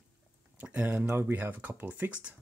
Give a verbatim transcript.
And now we have a couple fixed.